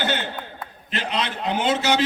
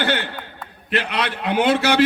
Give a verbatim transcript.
कि आज अमोर का भी